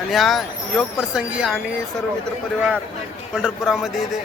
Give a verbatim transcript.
आणि ह्या योग प्रसंगी आम्ही सर्व मित्र परिवार पंढरपुरामध्ये